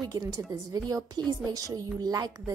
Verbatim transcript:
we get into this video, please make sure you like the